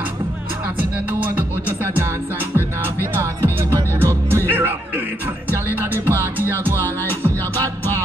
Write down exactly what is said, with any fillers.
I think no one know just a dance and you know fi ask me for the rub to it. Girl inna the party a go like she a bad boy.